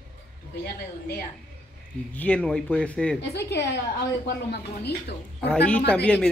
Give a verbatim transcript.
Porque ella redondea. Lleno, ahí puede ser. Eso hay que adecuarlo más bonito. Ahí también, mire.